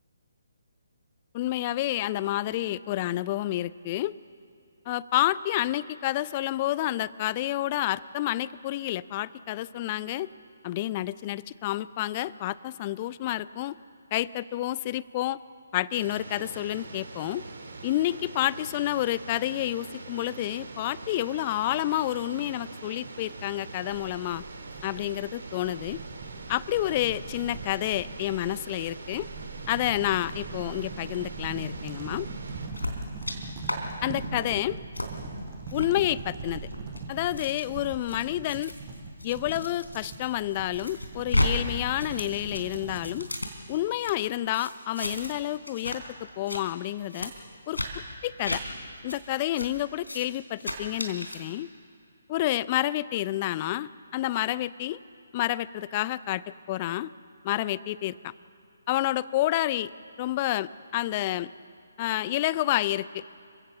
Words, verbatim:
உண்மையாவே அந்த மாதிரி ஒரு அனுபவம் இருக்கு. அ பாட்டி அன்னைக்கு கதை சொல்லும்போது, அந்த கதையோட அர்த்தம் அன்னைக்கு புரியல. பாட்டி கதை சொன்னாங்க. அப்படியே நடிச்சு, நடிச்சு காமிப்பாங்க. பார்த்தா சந்தோஷமா இருக்கும். கை தட்டுவோம், சிரிப்போம். பாட்டி இன்னொரு கதை சொல்லுன்னு கேட்போம். இன்னைக்கு பாட்டி சொன்ன ஒரு கதைய யோசிக்கும் பொழுது, பாட்டி எவ்வளோ ஆழமா ஒரு உண்மைய நமக்கு சொல்லிட்டு போயிருக்காங்க கதை மூலமா, அப்படிங்கிறது தோணுது. அப்படி ஒரு சின்ன கதை என் மனசுல இருக்கு. அத நான் இப்போ இங்க பகிர்ந்துக்கலான்னு இருக்கேங்கம்மா. அந்த கதை உண்மையை பத்தினது. அதாவது ஒரு மனிதன் எவ்வளவு கஷ்டம் வந்தாலும், ஒரு ஏழ்மையான நிலையில இருந்தாலும், உண்மையா இருந்தா அவன் எந்த அளவுக்கு உயரத்துக்கு போவான் அப்படிங்கிறத ஒரு குட்டி கதை. இந்த கதைய நீங்க கூட கேள்விப்பட்டிருப்பீங்கன்னு நெனைக்கிறேன். ஒரு மரவெட்டி இருந்தானா, அந்த மரவெட்டி மரம் வெட்டுறதுக்காக காட்டுக்கு போறான். மரம் வெட்டிட்டு இருக்கான். அவனோட கோடாரி ரொம்ப அந்த அ இலகுவா இருக்கு.